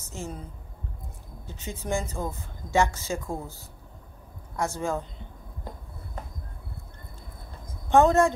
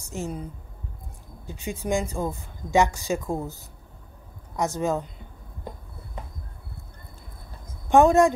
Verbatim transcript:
in the treatment of dark circles as well. Powdered